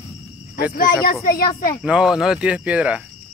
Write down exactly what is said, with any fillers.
Vete, ya sé, ya sé. No, no le tires piedra.